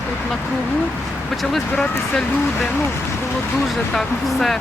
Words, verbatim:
Тут на кругу почали збиратися люди, ну, було дуже так все